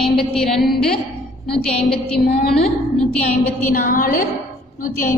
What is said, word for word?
ஐம்பத்தி ரெண்டு நூற்றி ஐம்பத்தி மூணு நூற்றி ஐம்பத்தி நாலு நூற்றி